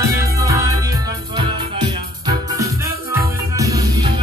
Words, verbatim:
(no speech)